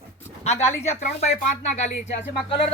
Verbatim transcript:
આ ગાલી છે ત્રણ બાય પાંચ ના ગાલી છે. માં કલર